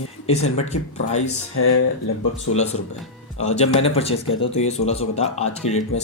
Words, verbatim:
इस हेलमेट की प्राइस है लगभग सोलह सौ रुपये। जब मैंने परचेज़ किया था तो ये सोलह सौ का था, आज की डेट में